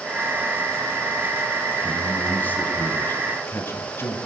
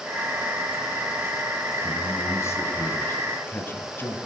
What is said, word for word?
And then once it would catch up, jump.